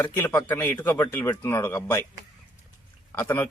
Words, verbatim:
Circle పక్కనే ఇటుక బట్టీలు పెట్టున్నాడు ఒక అబ్బాయి. అతను